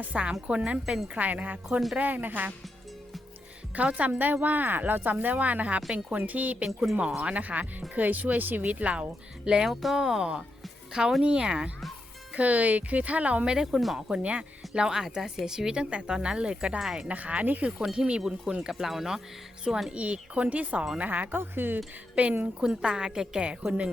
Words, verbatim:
สามคนนั้นเป็นใครนะคะคนแรกนะคะเขาจำได้ว่าเราจำได้ว่านะคะเป็นคนที่เป็นคุณหมอนะคะเคยช่วยชีวิตเราแล้วก็เขาเนี่ยเคยคือถ้าเราไม่ได้คุณหมอคนนี้เราอาจจะเสียชีวิตตั้งแต่ตอนนั้นเลยก็ได้นะคะนี่คือคนที่มีบุญคุณกับเราเนาะส่วนอีกคนที่สองนะคะก็คือเป็นคุณตาแก่ๆคนหนึ่ง